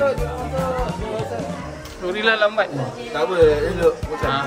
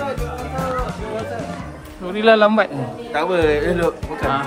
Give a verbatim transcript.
Lambat. Tak apa, elok.